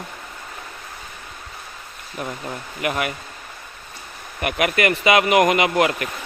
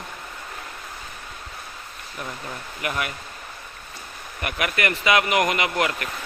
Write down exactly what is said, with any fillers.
Давай, давай, лягай. Так, Артем, став ногу на бортик.